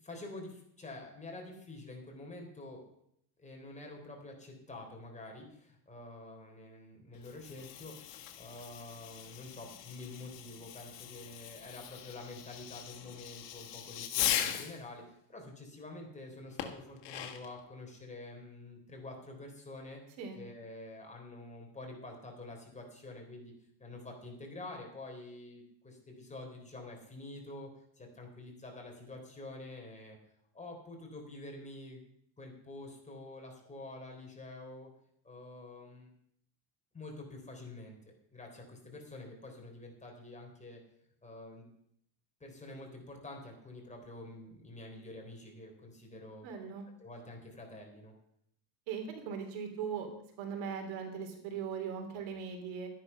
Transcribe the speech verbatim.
facevo dif cioè mi era difficile in quel momento e non ero proprio accettato magari, uhm, ne nel loro cerchio, uhm, non so il motivo, penso che era proprio la mentalità del momento, un po' collezionismo in generale, però successivamente sono stato fortunato a conoscere, mhmm, tre, quattro persone Sì. che hanno un po' ribaltato la situazione, quindi mi hanno fatto integrare, poi questo episodio diciamo è finito, si è tranquillizzata la situazione e ho potuto vivermi quel posto, la scuola, il liceo, uhm, molto più facilmente, grazie a queste persone che poi sono diventati anche, uhm, persone molto importanti, alcuni proprio, mhmm, i miei migliori amici che considero Bello. certe volte anche fratelli, no? E infatti come dicevi tu, secondo me durante le superiori o anche alle medie